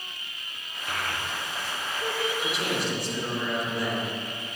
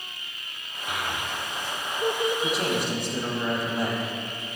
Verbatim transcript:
Total distance to the right.